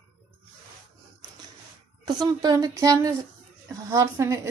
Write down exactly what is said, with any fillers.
Kızım böyle kendi harfini